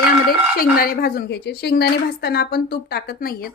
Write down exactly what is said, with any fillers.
यामध्ये शेंगदाणे भाजून घ्यायचे. शेंगदाणे भाजताना आपण तूप टाकत नाहीयेत.